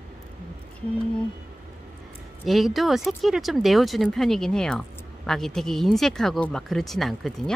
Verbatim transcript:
이렇게. 얘도 새끼를 좀 내어주는 편이긴 해요. 막 되게 인색하고 막 그렇진 않거든요.